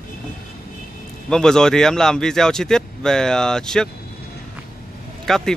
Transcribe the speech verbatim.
Vâng, vừa rồi thì em làm video chi tiết về chiếc Captiva